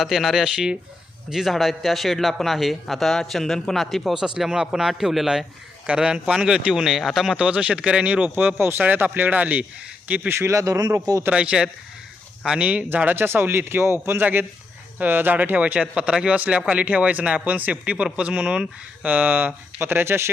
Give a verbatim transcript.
येणारी अशी जी झाडं आहेत त्या शेडला आपण आहे. आता चंदन पण अति पाऊस असल्यामुळे आपण आत ठेवलेला आहे कारण पानगळती होऊ नये. आता महत्त्वाचं शेतकऱ्यांनी रोपं पावसाळ्यात आपल्याकडे आली की पिशवीला धरून रोपं उतरायची आहेत आणि झाडाच्या सावलीत किंवा ओपन जागेत झाडं ठेवायची आहेत. पत्रा किंवा स्लॅब खाली ठेवायचं नाही. आपण सेफ्टी पर्पज म्हणून पत्र्याच्या